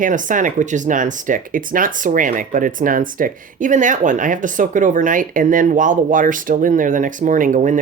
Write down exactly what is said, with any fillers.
Panasonic, which is nonstick. It's not ceramic, but it's nonstick. Even that one, I have to soak it overnight, and then while the water's still in there the next morning, go in there